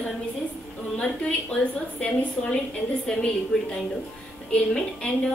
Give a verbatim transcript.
Hermes is uh, mercury also semi-solid and the semi-liquid kind of element, and uh,